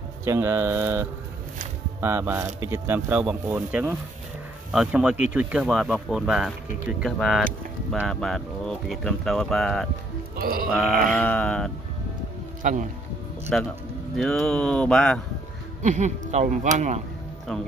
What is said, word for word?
chẳng bà bà bị dịch làm trâu bằng ồn chẳng ở trong mọi cái chui cơ bạt bằng ồn bà cái chui cơ bạt bà bà ô bị dịch làm trâu bà bà thằng đằng vô ba tàu văn mà